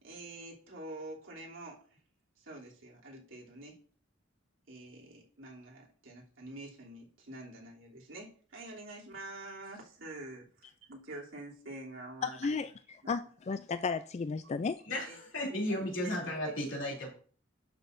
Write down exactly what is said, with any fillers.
えーと、これも、そうですよ。ある程度ね、えー、漫画じゃなくてアニメーションにちなんだ内容ですね。はい、お願いします。みちお先生が終わり。はい。あ、終わったから次の人ね。いいよ、みちおさんからやっていただいても。